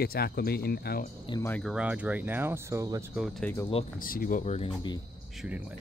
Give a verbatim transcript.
It's acclimating out in my garage right now, so let's go take a look and see what we're going to be shooting with.